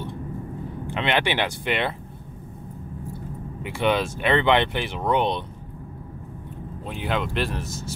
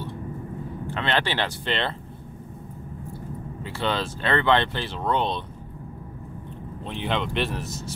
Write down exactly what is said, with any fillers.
I mean, I think that's fair, because everybody plays a role when you have a business,